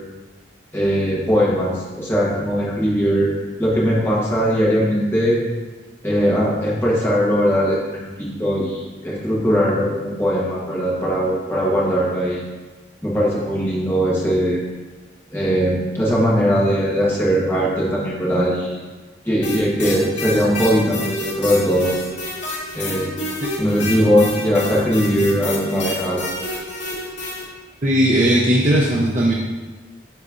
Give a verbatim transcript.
eh, poemas, o sea, no escribir lo que me pasa diariamente, eh, expresarlo, ¿verdad?, en escrito y estructurarlo en poemas, ¿verdad?, para, para guardarlo ahí. Me parece muy lindo ese, eh, esa manera de, de hacer arte también, ¿verdad? Y, y, y que sería un hobby también dentro de todo. Eh, no sé si vos llegaste a escribir alguna vez algo. Sí, eh, qué interesante también.